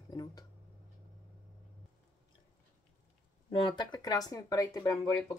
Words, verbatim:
minut. No a takhle krásně vypadají ty brambory po